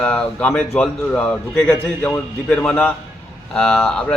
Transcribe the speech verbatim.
গ্রামের জল ঢুকে গেছে, যেমন দ্বীপের মানা, আমরা